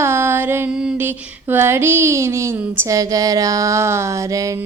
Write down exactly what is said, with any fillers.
రండి వడినించగరారండి.